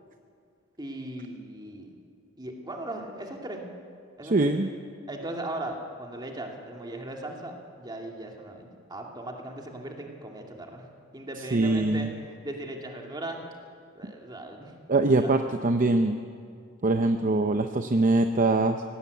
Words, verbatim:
y, y bueno, las- esos tres, esos tres. Sí, Entonces ahora, cuando le echas el mollejero de salsa, ya ahí ya es una, automáticamente se convierte en comida chatarra. Independientemente sí. de si le echas verdura, eh, o sea, Ah, y aparte también, por ejemplo, las tocinetas.